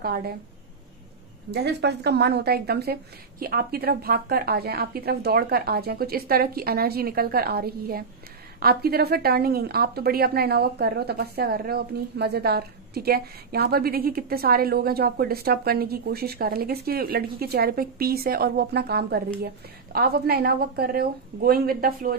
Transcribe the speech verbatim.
Card है। जैसे इस पर्सन का मन होता है एकदम से कि आपकी तरफ भाग कर आ जाए, आपकी तरफ दौड़ कर आ जाए, कुछ इस तरह की एनर्जी निकल कर आ रही है आपकी तरफ है। टर्निंग, आप तो बढ़िया अपना इनवर्क कर रहे हो, तपस्या कर रहे हो अपनी मजेदार, ठीक है। यहाँ पर भी देखिए कितने सारे लोग हैं जो आपको डिस्टर्ब करने की कोशिश कर रहे हैं, लेकिन इसकी लड़की के चेहरे पे एक पीस है और वो अपना काम कर रही है। तो आप अपना इनवर्क कर रहे हो, गोइंग विद द फ्लो।